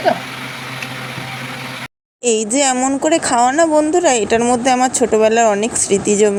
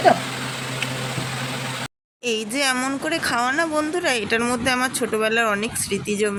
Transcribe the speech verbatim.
এই যে এমন করে খাওয়া না বন্ধুরা, এটার মধ্যে আমার ছোটোবেলার অনেক স্মৃতি জমে